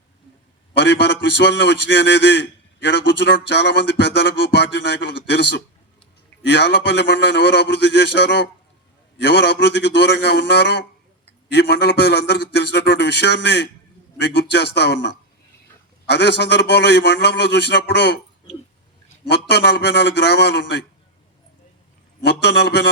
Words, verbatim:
మరి మన కృషి వల్లనే వచ్చినాయి అనేది ఇక్కడ కూర్చున్నట్టు చాలా మంది పెద్దలకు పార్టీ నాయకులకు తెలుసు. ఈ ఆళ్లపల్లి మండలాన్ని ఎవరు అభివృద్ధి చేశారో, ఎవరు అభివృద్ధికి దూరంగా ఉన్నారో ఈ మండల ప్రజలందరికీ తెలిసినటువంటి విషయాన్ని మీకు గుర్తు చేస్తా ఉన్నా. అదే సందర్భంలో ఈ మండలంలో చూసినప్పుడు మొత్తం నలభై నాలుగు గ్రామాలు ఉన్నాయి. మొత్తం నలభై